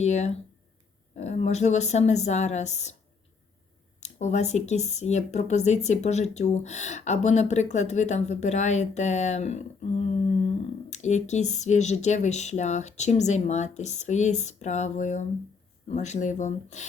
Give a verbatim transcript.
І, можливо, саме зараз у вас якісь є пропозиції по життю, або, наприклад, ви там вибираєте м, якийсь свій життєвий шлях, чим займатися, своєю справою, можливо.